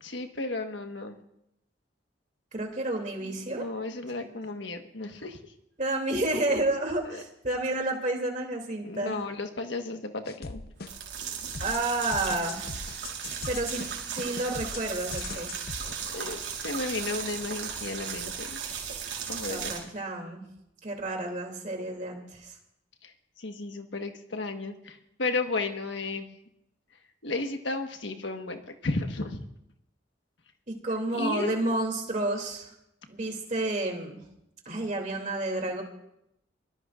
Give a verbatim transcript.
Sí, pero no, no. Creo que era Univision. No, eso me da como miedo. Te da miedo. Te da miedo la paisana Jacinta. No, los payasos de Pataclown. Ah, pero sí, sí lo recuerdo, ok. Se me vino una imagen aquí en la mente. Pataclown. Qué raras las series de antes. Sí, sí, súper extrañas. Pero bueno, eh, Lazy Town sí fue un buen recuerdo. Y como ¿Y? de monstruos, viste, ay, había una de Dragon